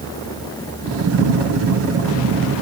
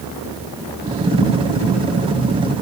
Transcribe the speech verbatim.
(no speech)